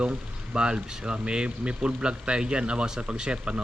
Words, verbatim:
yung valves. Uh, may, may full vlog tayo dyan about sa pag-set. Pano